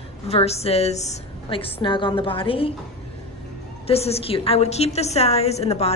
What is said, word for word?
versus like snug on the body. This is cute. I would keep the size in the body